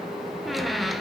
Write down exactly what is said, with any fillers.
(no speech)